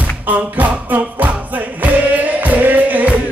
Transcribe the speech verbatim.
Encore une fois, c'est hey, hey, hey.